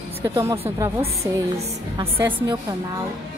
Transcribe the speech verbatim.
Isso que eu tô mostrando pra vocês. Acesse meu canal,